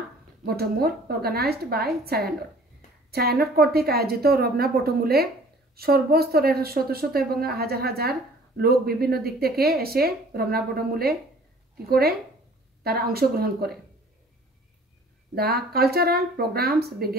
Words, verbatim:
বটমূল organised by Chhayanaut. Chhayanaut কর্তৃক আয়োজিত রমনা বটমূলে সর্বস্তরের শত শত এবং হাজার হাজার লোক বিভিন্ন দিক থেকে এসে রমনা বটমূলে কি করে তারা অংশগ্রহণ করে। The cultural programs